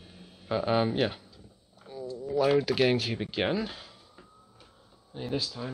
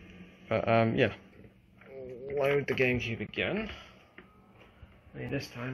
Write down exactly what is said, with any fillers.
But um, yeah, load the GameCube again. Only this time